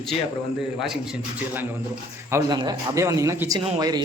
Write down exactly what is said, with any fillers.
சுவிட்சு, அப்புறம் வந்து வாஷிங் மிஷின் சுவிட்சு எல்லாம் இங்கே வந்துடும். அவ்வளோதாங்க. அப்படியே வந்தீங்கன்னா கிச்சனும் ஒயர்